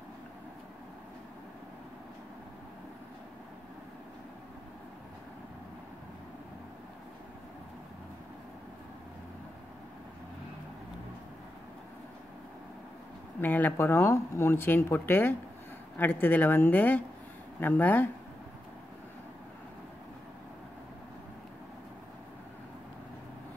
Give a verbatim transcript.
மேலே போகிறோம் மூணு செயின் போட்டு அடுத்ததில் வந்து நம்ம